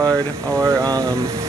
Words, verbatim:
or um